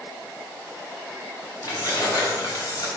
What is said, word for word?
(no speech)